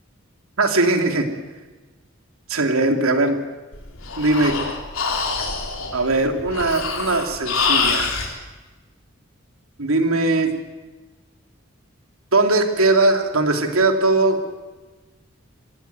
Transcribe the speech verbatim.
Ah, sí. Excelente. A ver, dime. A ver, una, una sencilla. Dime, ¿dónde queda, dónde se queda todo